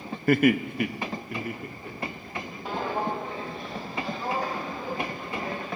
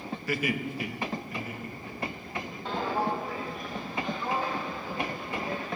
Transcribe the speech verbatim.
(no speech)